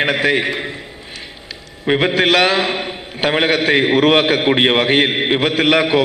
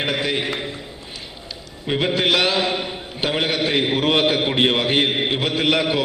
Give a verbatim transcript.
பயணத்தை விபத்தில்லா தமிழகத்தை உருவாக்கக்கூடிய வகையில் விபத்தில்லா